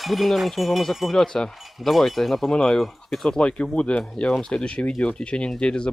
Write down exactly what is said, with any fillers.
Будемо, мабуть, на цьому з вами закруглятися. Давайте, напоминаю, п'ятсот лайків буде. Я вам в наступне відео в течение неділі забуду.